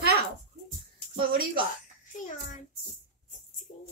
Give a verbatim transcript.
How? Wait, what do you got? Hang on.